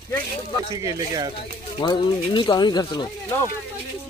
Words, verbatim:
लेके आया था। वहाँ उन्हीं का घर चलो।